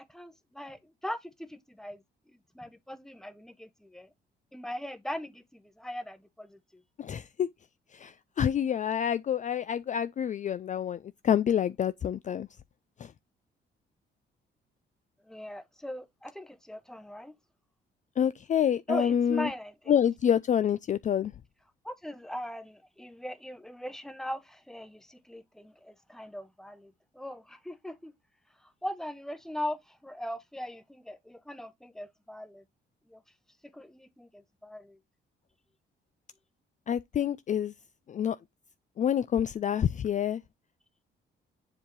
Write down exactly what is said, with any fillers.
I can't s- like that fifty fifty that is it might be positive, it might be negative. Eh? In my head, that negative is higher than the positive. Oh yeah, I I go I, I go I agree with you on that one. It can be like that sometimes. Yeah. So I think it's your turn, right? Okay. Oh, it's Um mine, I no, think. it's your turn, it's your turn. What is an irra- ir- irrational fear you secretly think is kind of valid? Oh, what's an irrational f- uh, fear you think it, you kind of think is valid? You f- secretly think it's valid. I think is not when it comes to that fear,